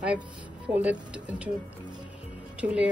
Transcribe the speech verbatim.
I've folded into two layers.